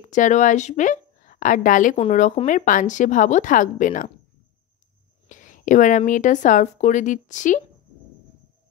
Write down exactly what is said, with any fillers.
টেক্সচারও আসবে আর ডালে কোনো রকমের পাঞ্চে ভাবও থাকবে না। এবার আমি এটা সার্ভ করে দিচ্ছি।